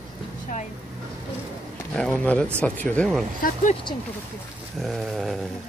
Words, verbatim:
Şahin. He, onları satıyor değil mi? Satmak için kurutuyor. He.